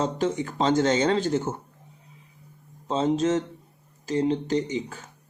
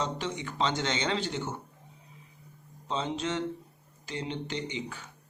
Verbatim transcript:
तो एक पाँच रह गया ना विच, देखो पाँच तीन ते एक